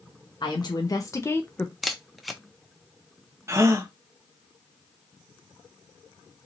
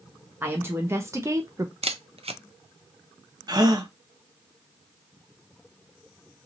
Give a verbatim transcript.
I am to investigate for...